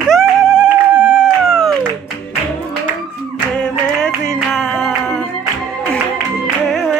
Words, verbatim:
Wewe vina, wewe